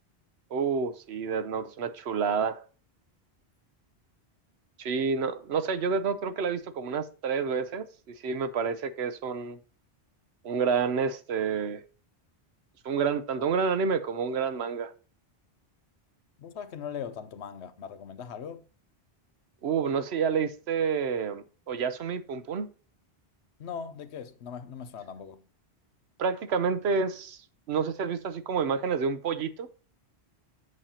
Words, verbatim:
Uh, sí, Death Note es una chulada. Sí, no, no sé, yo Death Note creo que la he visto como unas tres veces y sí me parece que es un, un gran, este, es un gran, tanto un gran anime como un gran manga. Vos sabés que no leo tanto manga. ¿Me recomendás algo? Uh, no sé si ya leíste Oyasumi Pum Pum. No, ¿de qué es? No me, no me suena tampoco. Prácticamente es, no sé si has visto así como imágenes de un pollito.